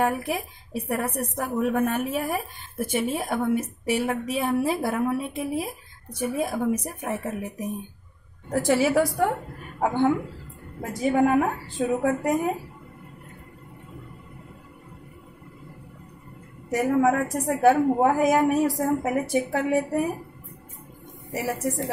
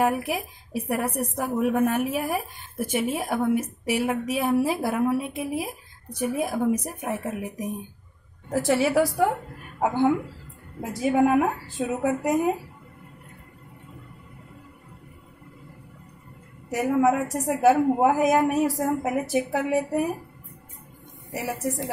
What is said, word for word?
डाल के इस तरह से इसका घोल बना लिया है। तो चलिए अब हम इस तेल रख दिया हमने गर्म होने के लिए। तो चलिए अब हम इसे फ्राई कर लेते हैं। तो चलिए दोस्तों अब हम भजिए बनाना शुरू करते हैं। तेल हमारा अच्छे से गर्म हुआ है या नहीं उसे हम पहले चेक कर लेते हैं। तेल अच्छे से